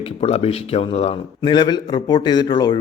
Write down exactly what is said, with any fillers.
ഇപ്പോൾ അപേക്ഷിക്കാവുന്നതാണ്. നിലവിൽ റിപ്പോർട്ട് ചെയ്തിട്ടുള്ള